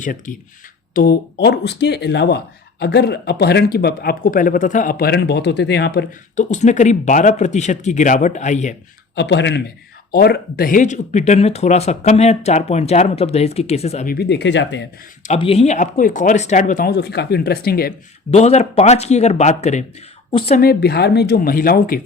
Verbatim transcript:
की। तो और उसके अलावा अगर अपहरण की बात, आपको पहले पता था अपहरण बहुत होते थे यहाँ पर, तो उसमें करीब बारह प्रतिशत की गिरावट आई है अपहरण में। और दहेज उत्पीड़न में थोड़ा सा कम है, चार पॉइंट चार, मतलब दहेज के केसेस अभी भी देखे जाते हैं। अब यही आपको एक और स्टैट बताऊं जो कि काफ़ी इंटरेस्टिंग है। दो हज़ार पाँच की अगर बात करें, उस समय बिहार में जो महिलाओं के